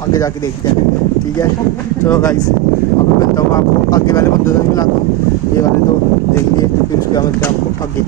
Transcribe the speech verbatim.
आगे जाके देखते हैं। ठीक है चलो गाइस, अब मिलता हूँ आपको आगे वाले बंदों से मिलाता हूँ। ये वाले तो देख लिए, फिर उसके बाद मिलते हैं आपको आगे।